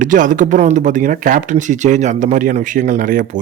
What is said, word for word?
அதுக்கப்புறம் வந்து பார்த்தீங்கன்னா கேப்டன்சி சேஞ்ச் அந்த மாதிரியான விஷயங்கள் நிறைய போய்